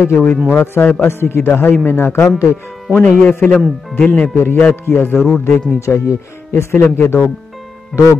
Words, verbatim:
कि वहीद मुराद साहब अस्सी की दहाई में नाकाम थे, उन्हें ये फिल्म दिल ने पे रियाद किया ज़रूर देखनी चाहिए। इस फिल्म के दो दो